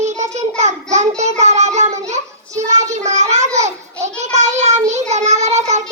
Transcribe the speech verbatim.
चिंतक जनतेचा राजा म्हणजे शिवाजी महाराज होय. एकेकाळी आम्ही जनावरांसारखे